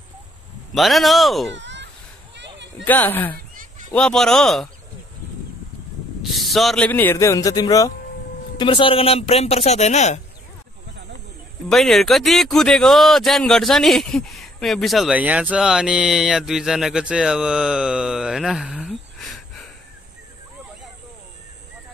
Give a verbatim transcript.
भन न हौ कहाँ उहाँ पर हो सरले पनि हेर्दै हुन्छ तिम्रो तिम्रो सरको नाम प्रेम प्रसाद हैन बहिनीहरु कति कुदेको ज्यान घट्छ नि यहाँ विशाल भाइ यहाँ छ अनि यहाँ दुई जनाको चाहिँ अब हैन